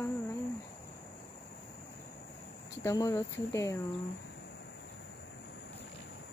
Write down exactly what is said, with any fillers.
Chị tao mua đồ chú đều